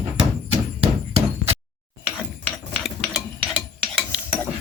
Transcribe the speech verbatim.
(no speech)